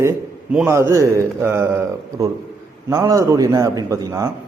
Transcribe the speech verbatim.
மூணாவது ரூல். நாலாவது ரூல் என்ன அப்படின்னு பார்த்தீங்கன்னா,